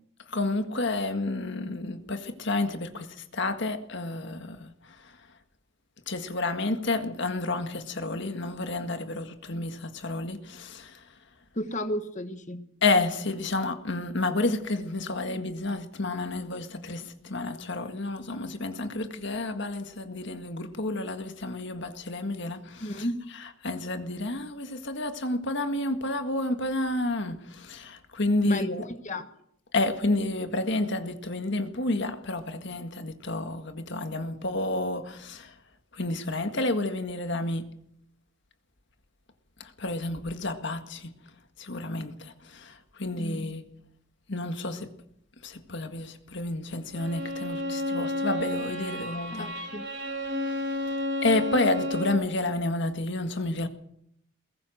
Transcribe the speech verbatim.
Comunque, mh, poi effettivamente per quest'estate, eh, cioè sicuramente andrò anche a Ciaroli, non vorrei andare però tutto il mese a Ciaroli. Tutto agosto, dici? Eh sì, diciamo, mm, ma pure se che ne so, vado in Ibiza una settimana, non è che voglio stare tre settimane a Ciaroli, non lo so, ma si pensa anche perché che Gabà ha iniziato a dire nel gruppo quello là dove stiamo io, Bacci e Michela, Mm. ha iniziato a dire, ah, quest'estate facciamo un po' da me, un po' da voi, un po' da... Ma Quindi, in Puglia? eh, quindi praticamente ha detto venite in Puglia, però praticamente ha detto, capito, andiamo un po'... Quindi sicuramente lei vuole venire da me, però io tengo pure già Bacci, sicuramente. Mm. Quindi non so se, se poi capito, se pure Vincenzi non è che tengo tutti questi posti. Vabbè, devo vedere, devo valutare. Sì. E poi ha detto pure a Michela veniamo da te, io non so Michela.